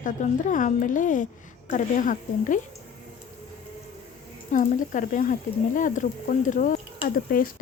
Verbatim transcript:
ಅದಂದ್ರೆ ಆಮೇಲೆ ಕರಿಬೇವು ಹಾಕ್ತೀನಿ ರೀ. ಆಮೇಲೆ ಕರಿಬೇವು ಹಾಕಿದ್ಮೇಲೆ ಅದು ರುಬ್ಕೊಂಡಿರೋ ಅದು ಪೇಸ್ಟ್